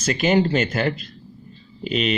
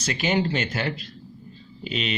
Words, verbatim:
Second method is